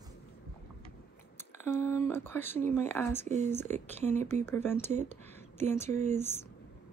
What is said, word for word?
Um, a question you might ask is, can it be prevented? The answer is